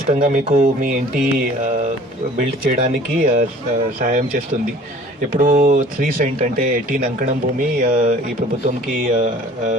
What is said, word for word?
ఖచ్చితంగా మీకు మీ ఇంటి బిల్డ్ చేయడానికి సహాయం చేస్తుంది. ఇప్పుడు త్రీ సెంట్ అంటే ఎయిటీన్ అంకణం భూమి ఈ ప్రభుత్వంకి